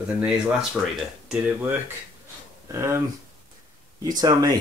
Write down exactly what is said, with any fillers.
with a nasal aspirator. Did it work? Um, you tell me.